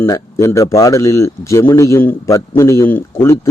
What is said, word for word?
என்ற பாடலில் ஜெமினியும் பத்மினியும் குளித்து